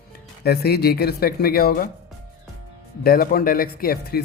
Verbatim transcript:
ऐसे ही जे के रिस्पेक्ट में क्या होगा, डेल अपॉन डेल एक्स की एफ थ्री